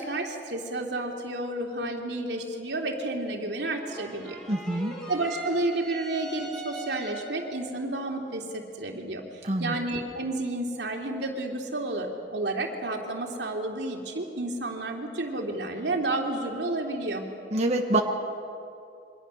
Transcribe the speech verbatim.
Stresi azaltıyor, ruh hâlini iyileştiriyor ve kendine güveni artırabiliyor. Hı hı. Bir de başkalarıyla bir araya gelip sosyalleşmek insanı daha mutlu hissettirebiliyor. Yani Anladım. hem zihinsel hem de duygusal ola olarak rahatlama sağladığı için insanlar bu tür hobilerle daha huzurlu olabiliyor. Evet, ba